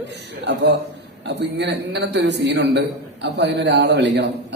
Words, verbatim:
അപ്പൊ അപ്പൊ ഇങ്ങനെ ഇങ്ങനത്തെ ഒരു സീനുണ്ട്. അപ്പൊ അതിനൊരാളെ വിളിക്കണം.